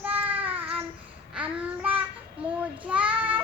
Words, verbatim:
আমরা মজা